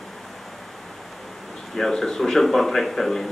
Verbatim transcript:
या उसे social contract कर लें।